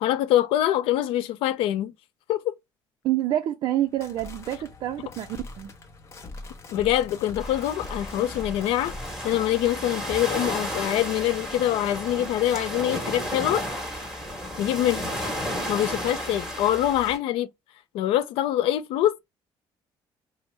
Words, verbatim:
وانا كنت باخدها وما كانوش بيشوفوها تاني. انت ازاي كنت بتعملي كده بجد؟ ازاي كنت بتعرفي تقنعيهم؟ بجد كنت اخدهم هنحوشهم يا جماعه، عشان لما نيجي مثلا في عيد الام او في اعياد ميلاد كده وعايزين نجيب هدايا وعايزين نجيب حاجات حلوه نجيب منها، ما بيشوفهاش تاني. اقول لهم عينها ليكم، لو عوزتوا تاخدوا اي فلوس